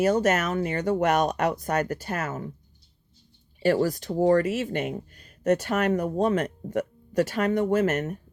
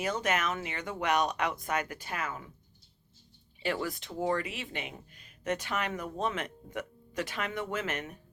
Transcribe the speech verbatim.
kneel down near the well outside the town. It was toward evening, the time the woman, the, the time the women